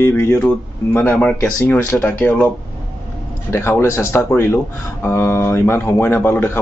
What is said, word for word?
এই ভিডিওটো মানে আমাৰ কেচিং হৈছিল তাকে অলপ দেখাবলৈ চেষ্টা কৰিলো ইমান সময় নাপালো দেখা